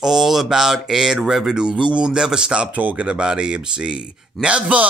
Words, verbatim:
all about ad revenue. Lou will never stop talking about A M C. Never.